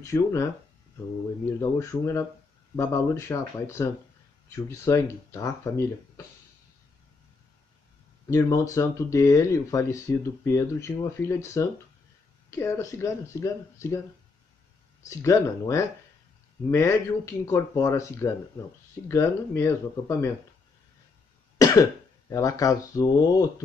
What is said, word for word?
tio, né? O Emir da Oxum era Babalorixá, pai de santo, tio de sangue, tá, família? Irmão de santo dele, o falecido Pedro, tinha uma filha de santo que era cigana, cigana, cigana. Cigana, não é médium que incorpora a cigana, não, cigana mesmo, acampamento. Ela casou